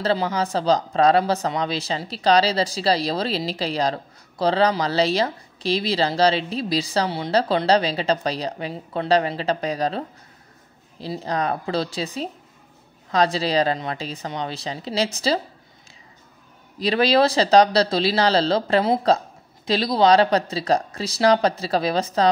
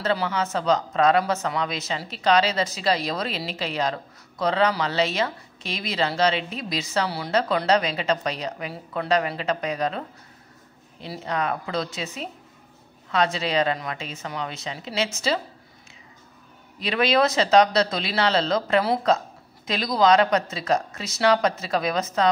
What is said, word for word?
ఆంధ్ర మహాసభ ప్రారంభ సమావేశానికి కార్యదర్శిగా ఎవరు ఎన్నికయ్యారు? కొర్రా మల్లయ్య, కేవి రంగారెడ్డి, బిర్సా ముండా, కొండా వెంకటప్పయ్య. కొండా వెంకటప్పయ్య గారు అప్పుడు వచ్చేసి హాజరయ్యారన్నమాట ఈ సమావేశానికి. నెక్స్ట్, ఇరవయో శతాబ్ద తొలినాళ్లలో ప్రముఖ తెలుగు వారపత్రిక కృష్ణా పత్రిక వ్యవస్థ